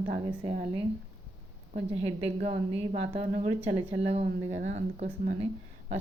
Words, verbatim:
తాగేసేయాలి. కొంచెం హెడేక్గా ఉంది, వాతావరణం కూడా చల్ల చల్లగా ఉంది కదా, అందుకోసమని